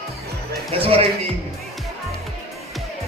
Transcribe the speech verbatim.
That's what I mean.